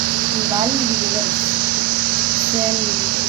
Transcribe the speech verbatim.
Vale, guys. Then